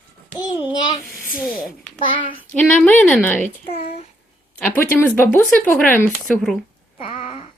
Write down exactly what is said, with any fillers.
І м'ячі. І на мене навіть? Так. А потім ми з бабусею пограємо в цю гру? Так.